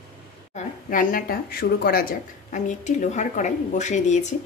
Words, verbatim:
রান্নাটা শুরু করা যাক। আমি একটি লোহার কড়াই বসিয়ে দিয়েছি।